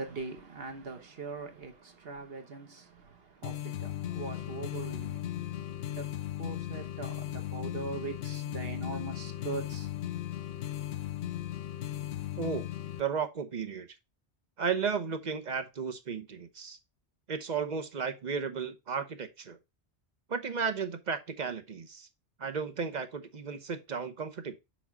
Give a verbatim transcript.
The day and the sheer extravagance of it was overwhelming. The corset, the powder wigs, the enormous skirts. Oh, the Rocco period. I love looking at those paintings. It's almost like wearable architecture. But imagine the practicalities. I don't think I could even sit down comfortably.